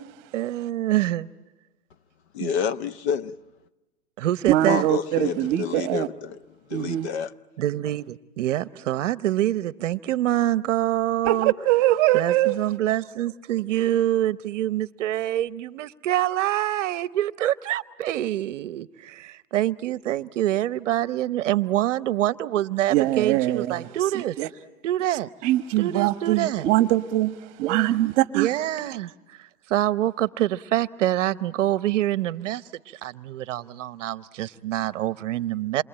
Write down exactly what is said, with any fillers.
Uh, Yeah, he said it. Who said Mine that? Margo said delete, delete everything. Delete mm-hmm. the app. Delete it. Yep. So I deleted it. Thank you, Mongo. Blessings on blessings to you and to you, Mister A, and you, Miss Kelly, and you too, Jumpy. Thank you, thank you, everybody. And and Wanda, Wanda was navigating. Yes. She was like, do this, yes. do that, thank you, do this, wealthy, do that. Wonderful Wanda. Yeah. So I woke up to the fact that I can go over here in the message. I knew it all along. I was just not over in the message.